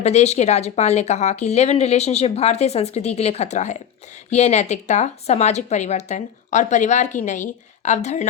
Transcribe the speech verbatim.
प्रदेश के राज्यपाल ने कहा कि लिव इन रिलेशनशिप भारतीय संस्कृति के लिए खतरा है। यह नैतिकता, सामाजिक परिवर्तन और परिवार की नई अवधारणा